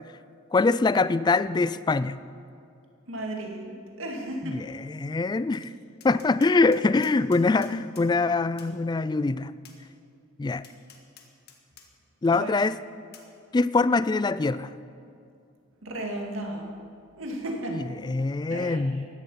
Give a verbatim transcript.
¿Cuál es la capital de España? Madrid. Bien. Una, una, una ayudita. Ya. La A otra ver, es, ¿qué forma tiene la Tierra? redonda. Bien.